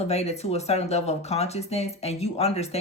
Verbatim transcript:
elevated to a certain level of consciousness and you understand